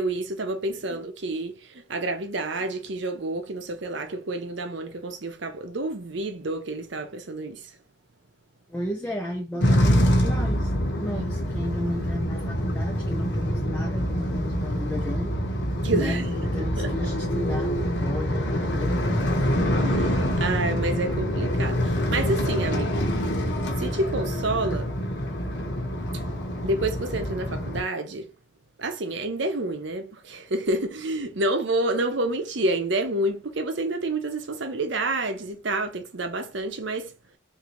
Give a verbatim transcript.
isso, eu tava pensando que a gravidade que jogou, que não sei o que lá, que o coelhinho da Mônica conseguiu ficar... Duvido que ele estava pensando isso. Pois é, aí bota nós, nós que ainda não entramos na faculdade, que não temos nada, que não temos uma vida grande, que né? Temos que estudar, ah, mas é complicado. Mas assim, amiga, se te consola, depois que você entra na faculdade... Assim, ainda é ruim, né? Porque não vou, não vou mentir, ainda é ruim, porque você ainda tem muitas responsabilidades e tal, tem que estudar bastante, mas